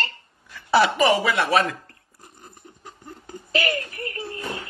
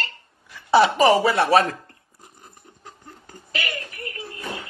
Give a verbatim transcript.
Akpo ogwe na kwani.